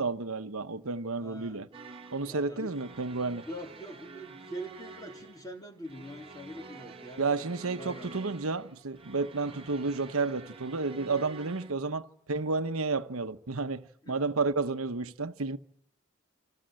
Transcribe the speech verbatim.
aldı galiba o penguen Ha, rolüyle. Onu vallahi seyrettiniz hiç mi Penguen'i? yok yok seyretmeyi bırak şimdi senden duydum yani sen de duydun yani. Ya şimdi şey çok Ee, tutulunca işte Batman tutuldu, Joker de tutuldu. E, Adam da demiş ki o zaman Penguen'i niye yapmayalım? Yani madem para kazanıyoruz bu işten film